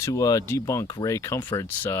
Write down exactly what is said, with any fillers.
to uh, debunk Ray Comfort's uh,